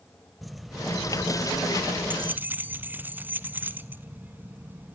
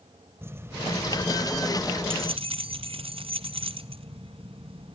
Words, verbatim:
(no speech)